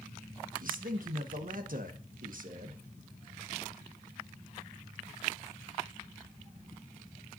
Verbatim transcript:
He's thinking of the letter, he said.